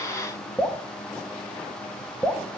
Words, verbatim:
(no speech)